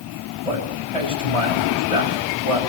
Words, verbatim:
Well, H to minus that. Well,